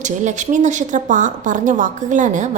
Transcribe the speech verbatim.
ലക്ഷ്മി നക്ഷത്ര പറഞ്ഞ വാക്കുകളാണ്